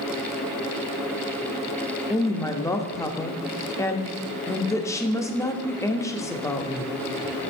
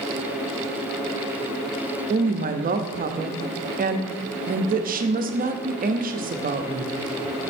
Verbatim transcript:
Oh, my love, Papa, and, and that she must not be anxious about me.